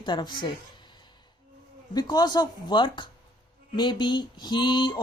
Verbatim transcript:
तरफ से, because of work may be he